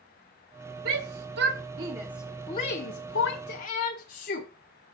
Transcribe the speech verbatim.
Mister Penis, please point and shoot.